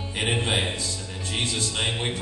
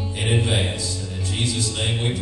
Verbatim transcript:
in advance. And in Jesus' name we pray.